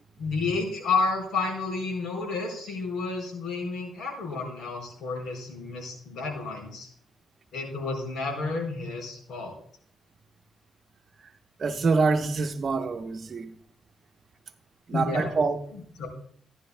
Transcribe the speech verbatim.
The H R finally noticed he was blaming everyone else for his missed deadlines. It was never his fault. That's the narcissist model, you see. Not my Yeah. fault. So